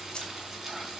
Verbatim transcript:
(no speech)